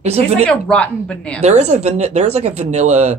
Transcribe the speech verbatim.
It's it tastes a like a rotten banana. There is a van- there is like a vanilla